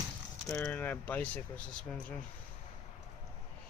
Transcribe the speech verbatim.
Better than that bicycle suspension.